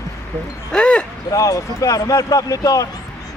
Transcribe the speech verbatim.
Bravo, super, mergi proprio Tony.